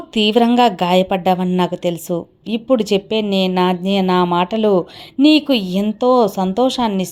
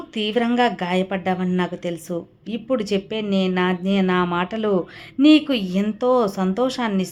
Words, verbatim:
తీవ్రంగా గాయపడ్డావని నాకు తెలుసు. ఇప్పుడు చెప్పే నే నా నా మాటలు నీకు ఎంతో సంతోషాన్ని